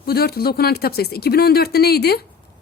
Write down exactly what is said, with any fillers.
Bu dört yılda okunan kitap sayısı. iki bin on dörtte neydi?